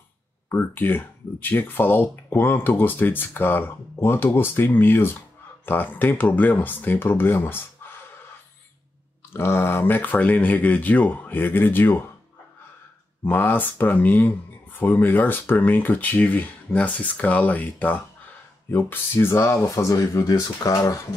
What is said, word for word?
Porque eu tinha que falar o quanto eu gostei desse cara, o quanto eu gostei mesmo, tá? Tem problemas? Tem problemas. A McFarlane regrediu? Regrediu. Mas pra mim foi o melhor Superman que eu tive nessa escala aí, tá? Eu precisava fazer o review desse, o cara,